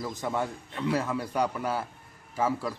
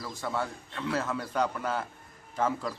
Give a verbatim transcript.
लोग समाज में हमेशा अपना काम करते